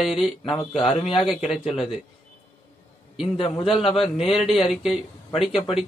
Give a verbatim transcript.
Diary நமக்கு அருமையாக கிடைத்துள்ளது. இந்த முதல் நபர் நேரடி அறிக்கை படிக்க படிக்க